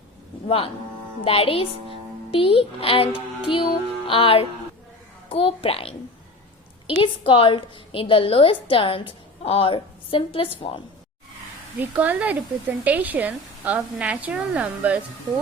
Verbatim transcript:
one. That is, P and Q are co-prime. It is called in the lowest terms or simplest form. Recall the representation of natural numbers whole